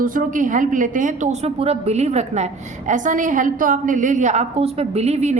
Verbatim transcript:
दूसरों की हेल्प लेते हैं तो उसमें पूरा बिलीव रखना है। ऐसा नहीं हेल्प तो आपने ले लिया, आपको उस पर बिलीव ही नहीं